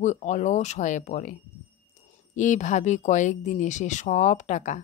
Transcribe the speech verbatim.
অলস হয়ে পড়ে। এইভাবে কয়েকদিনে সে সব টাকা